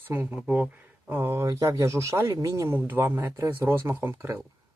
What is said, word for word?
смуги, бо о, я в'яжу шалі мінімум два метри з розмахом крил.